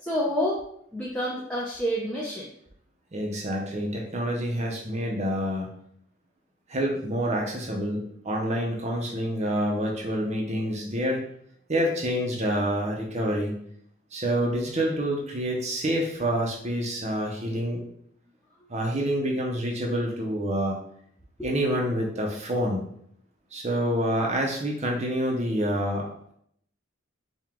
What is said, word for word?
So hope becomes a shared mission. Exactly. Technology has made uh, help more accessible. Online counseling, uh, virtual meetings, they are they have changed uh, recovery. So digital tool creates safe uh, space. Uh, healing uh, healing becomes reachable to uh, anyone with a phone. So uh, as we continue the uh,